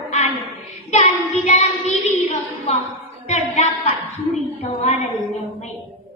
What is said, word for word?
air. Dan di dalam diri Rasulullah terdapat suri tauladan yang baik.